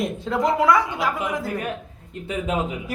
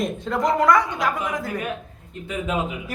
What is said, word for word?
সেটা বলবো না, কিন্তু আপনি করে দিবেন ইফতারের দাওয়াত।